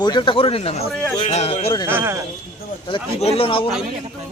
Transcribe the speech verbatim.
ওইটা করে নিন না, হ্যাঁ করে নিন। তাহলে কি বললো না বললো?